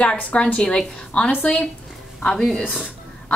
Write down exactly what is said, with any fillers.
back scrunchie. Like honestly, I'll be